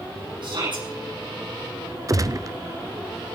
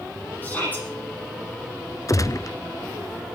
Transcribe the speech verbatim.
(no speech)